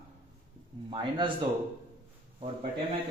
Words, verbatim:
minus दो और बटे में